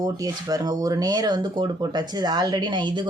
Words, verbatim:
ஓட்டியாச்சு பாருங்கள். ஒரு நேரம் வந்து கோடு போட்டாச்சு. இது ஆல்ரெடி நான் இது